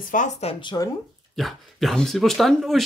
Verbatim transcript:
Das war's dann schon. Ja, wir haben es überstanden, Uschi.